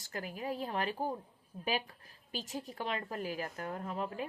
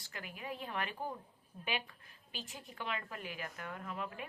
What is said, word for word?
करेंगे ना, ये हमारे को बैक पीछे की कमांड पर ले जाता है और हम अपने